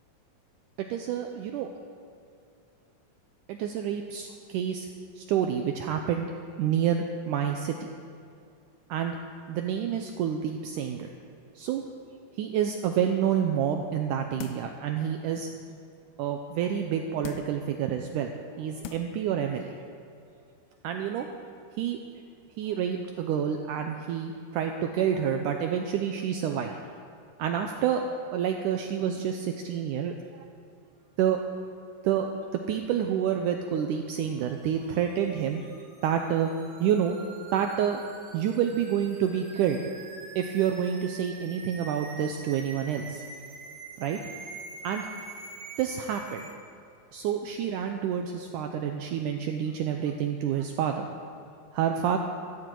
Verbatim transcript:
It is a, you know, it is a rape s- case story which happened near my city, and the name is Kuldeep Singh. So he is a well-known mob in that area, and he is a very big political figure as well. He is M P or M L A, and you know he he raped a girl and he tried to kill her, but eventually she survived. And after, uh, like uh, she was just sixteen years, the the the people who were with Kuldeep Sengar, they threatened him that uh, you know that uh, you will be going to be killed if you are going to say anything about this to anyone else, right? And this happened. So she ran towards his father and she mentioned each and everything to his father. Her father